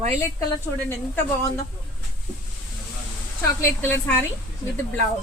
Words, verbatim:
Violet colour చూడండి ఎంత బాగుందో, chocolate colour sorry with blouse.